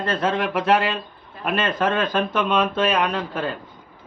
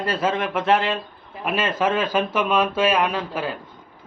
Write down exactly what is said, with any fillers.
સર્વે પધારેલ અને સર્વે સંતો મહંતોએ આનંદ કરેલ।